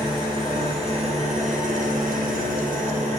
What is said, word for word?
(no speech)